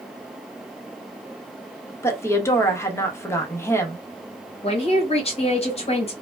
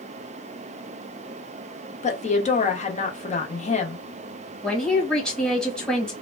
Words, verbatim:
But Theodora had not forgotten him. When he had reached the age of twenty,